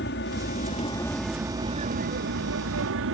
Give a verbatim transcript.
(no speech)